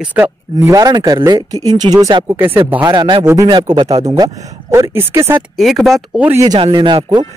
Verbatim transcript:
इसका निवारण कर ले कि इन चीजों से आपको कैसे बाहर आना है वो भी मैं आपको बता दूंगा। और इसके साथ एक बात और ये जान लेना आपको